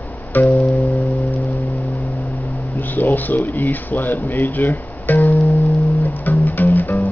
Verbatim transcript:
This is also E flat major.